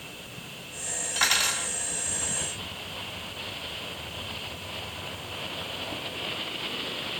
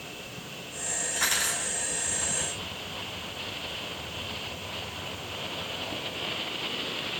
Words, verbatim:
(no speech)